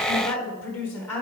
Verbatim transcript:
and that would produce an